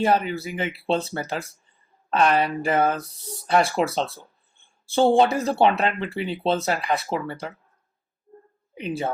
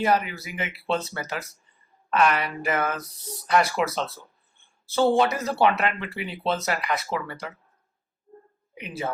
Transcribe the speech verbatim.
we are using a equals methods and uh, hash codes also. So what is the contract between equals and hash code method in Java?